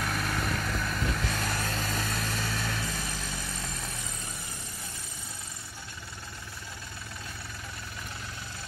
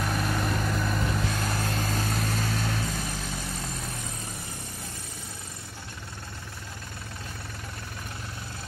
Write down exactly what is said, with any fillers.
(no speech)